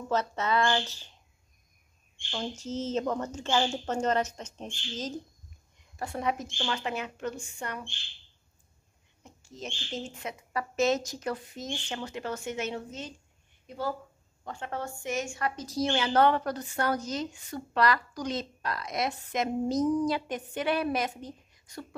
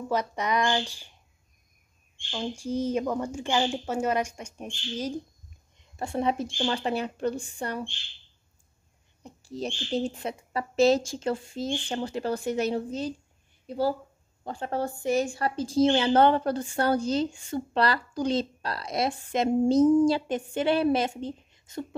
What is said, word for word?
Boa tarde, bom dia, boa madrugada, depende do horário que está assistindo esse vídeo. Passando rapidinho para mostrar a minha produção. Aqui, aqui tem vinte e sete tapetes que eu fiz, já mostrei para vocês aí no vídeo. E vou mostrar para vocês rapidinho minha nova produção de suplá tulipa. Essa é minha terceira remessa de suplá.